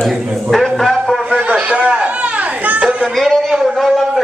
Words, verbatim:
This map will make a shine. The community will no longer